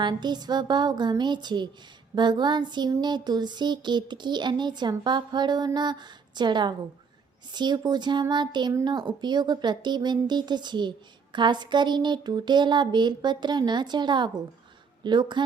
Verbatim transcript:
શાંતિ સ્વભાવ ગમે છે. ભગવાન શિવને તુલસી, કેતકી અને ચંપા ફળો ન ચડાવો. શિવ પૂજામાં તેમનો ઉપયોગ પ્રતિબંધિત છે. ખાસ કરીને તૂટેલા બેલપત્ર ન ચડાવો. લોખંડ